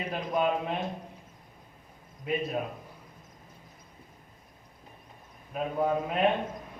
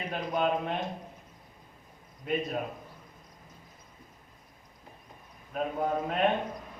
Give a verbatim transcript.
दरबार में भेजा, दरबार में